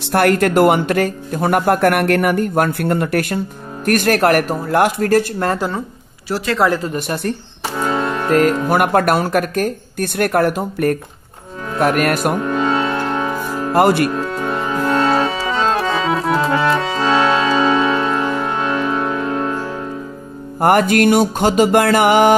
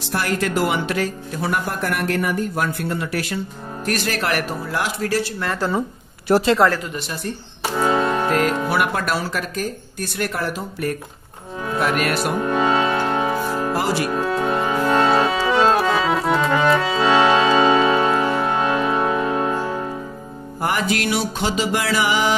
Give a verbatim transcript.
स्थाई ते दो अंतरे ते हुण आपां करांगे इन्हां दी वन फिंगर नोटेशन तीसरे काले तो। लास्ट वीडियो च मैं तुहानूं चौथे काले तो दस्सिया सी ते हुण आपां डाउन करके तीसरे काले तो प्ले कर रहे हैं सॉन्ग। आओ जी। आजी नू खुद बना